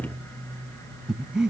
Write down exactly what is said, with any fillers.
(no speech)